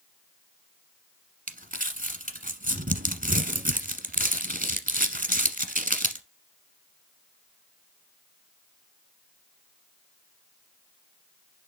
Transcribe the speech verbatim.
(no speech)